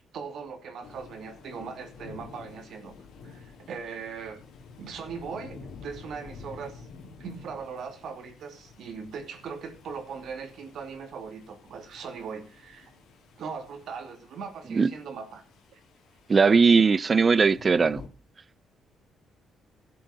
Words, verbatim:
todo lo que Madhouse venía, digo, este Mappa venía haciendo. Eh, Sonny Boy es una de mis obras infravaloradas favoritas y de hecho creo que lo pondré en el quinto anime favorito, Sonny Boy. No, es brutal, el Mappa sigue siendo Mappa. La vi, Sonny Boy la vi este verano.